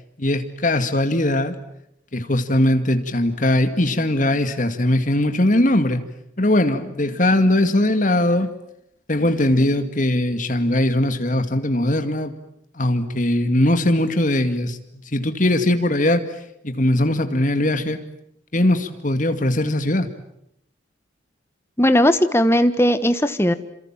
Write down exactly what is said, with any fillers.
Y es casualidad que justamente Chancay y Shanghái se asemejen mucho en el nombre. Pero bueno, dejando eso de lado, tengo entendido que Shanghái es una ciudad bastante moderna, aunque no sé mucho de ellas. Si tú quieres ir por allá y comenzamos a planear el viaje, ¿qué nos podría ofrecer esa ciudad? Bueno, básicamente esa ciudad.